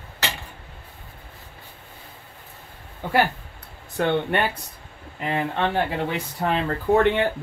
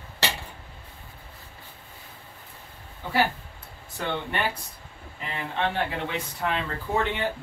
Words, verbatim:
Okay, so next, and I'm not going to waste time recording it,